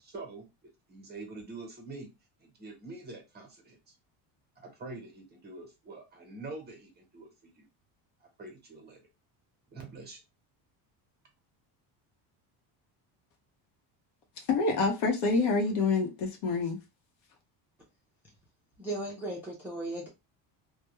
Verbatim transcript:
So if he's able to do it for me and give me that confidence, I pray that he can do it. Well, I know that he can do it for you. I pray that you'll let him. God bless you. All right, uh, First Lady, how are you doing this morning? Doing great, Pretoria.